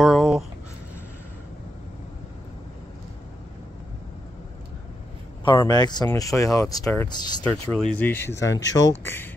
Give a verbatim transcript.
Power Max, I'm going to show you how it starts. It starts real easy. She's on choke.